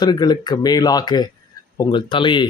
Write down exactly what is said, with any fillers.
கர்த்தர்களுக்கு மேலாக உங்கள் தலையை